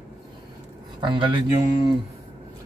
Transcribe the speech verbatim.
tanggalin yung